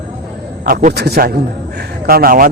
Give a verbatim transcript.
আর করতে চাই না, কারণ আমাদের